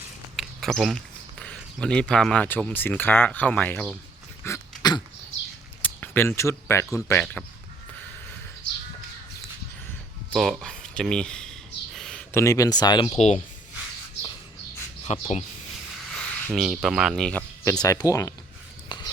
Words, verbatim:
ครับผมวันนี้พามาชมสินค้าเข้าใหม่ครับผม เป็นชุดแปดคูณแปดครับก็จะมีตัวนี้เป็นสายลำโพงครับผมมีประมาณนี้ครับเป็นสายพ่วง